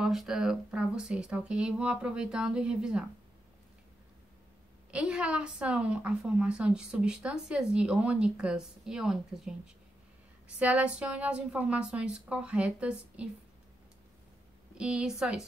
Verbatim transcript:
resposta para vocês, tá ok? Vou aproveitando e revisar. Em relação à formação de substâncias iônicas, iônicas, gente, selecione as informações corretas e, e só isso.